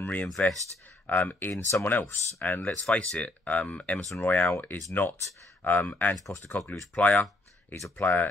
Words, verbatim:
reinvest um, in someone else. And let's face it, um, Emerson Royal is not um, Ange Postecoglou's player. He's a player